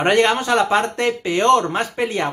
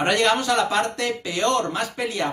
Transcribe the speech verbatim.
Ahora llegamos a la parte peor, más peliaguda.